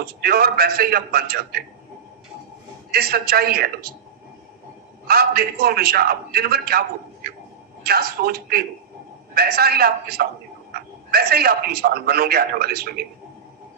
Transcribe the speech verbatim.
सोचते और वैसे ही आप बन जाते। ये सच्चाई है दोस्तों। आप देखो हमेशा आप दिन भर क्या बोलते हो, क्या सोचते हो, वैसा ही आपके सामने होगा, वैसे ही आप इंसान बनोगे आने वाले समय में।